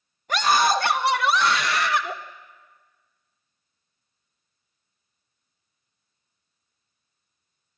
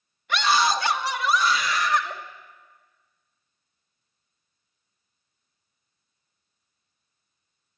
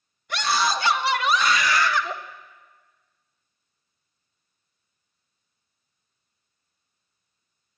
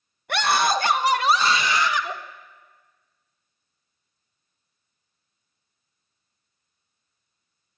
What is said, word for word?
Oh God! Ah!